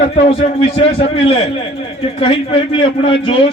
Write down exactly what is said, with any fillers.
करता हूं, उसे विशेष अपील है कि कहीं पे भी अपना जोश